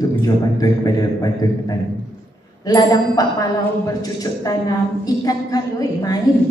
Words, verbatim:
untuk menjual bantuan kepada bantuan petani. Ladang Pak Palau bercucuk tanam ikan kaloi main.